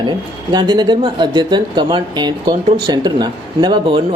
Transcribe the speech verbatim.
ગાંધીનગરમાં અદ્યતન command and control સેન્ટરના નવા ભવનનું